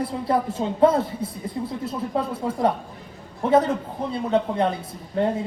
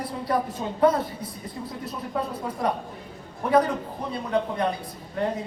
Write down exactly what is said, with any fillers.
Sur une carte, sur une page, ici. Est-ce que vous souhaitez changer de page ou est-ce qu'on reste là? Regardez le premier mot de la première ligne, s'il vous plaît.